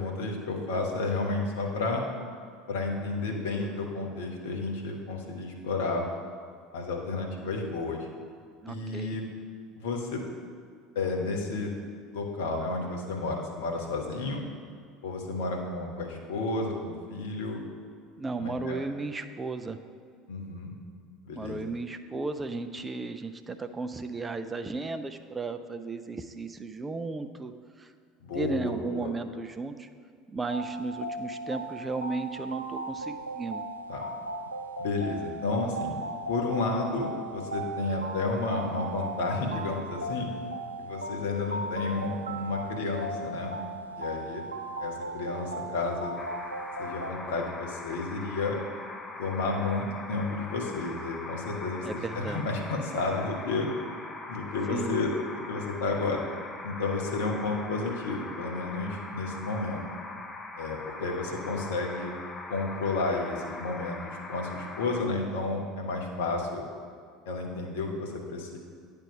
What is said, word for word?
perguntas que eu faço é realmente só para para entender bem o teu contexto e a gente conseguir explorar as alternativas boas. Ok. E você, eh, nesse local, né, onde você mora, você mora sozinho ou você mora com com a esposa, com o filho? Não, Como é que moro eu é? e minha esposa. Uhum. Moro eu e Beleza. minha esposa, a gente a gente tenta conciliar as agendas para fazer exercício junto, ter, né, Boa, algum boa. momento juntos, mas nos últimos tempos realmente eu não estou conseguindo. Tá. Beleza. Então, assim, por um lado, você tem até uma uma vantagem, digamos assim, que vocês ainda não têm um uma criança, né. E aí, essa criança, caso seja a vontade de vocês, iria tomar muito tempo de vocês. E com certeza É vocês estariam mais verdade. cansados do que do que você Sim, do que você está agora. Então esse seria um ponto positivo, pelo menos nesse momento. É, porque aí você consegue controlar esses momentos com a sua esposa, né, então é mais fácil ela entender o que você precisa.